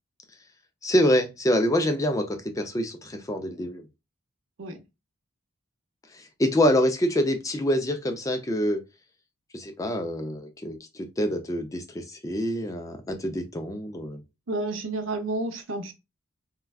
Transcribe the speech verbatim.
C'est vrai, c'est vrai, mais moi j'aime bien moi quand les persos ils sont très forts dès le début. Ouais. Et toi alors, est-ce que tu as des petits loisirs comme ça que je sais pas, heu, que qui te t'aident à te déstresser, à à te détendre, heu? Heu, généralement, je fais un du